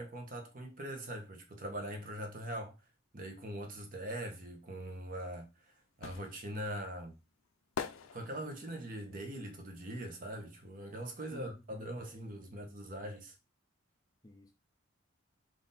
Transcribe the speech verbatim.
contato com empresas, sabe? Pra, tipo, trabalhar em projeto real. Daí com outros dev, com a, a rotina... Com aquela rotina de daily todo dia, sabe? Tipo, aquelas coisas padrão, assim, dos métodos ágeis. Isso.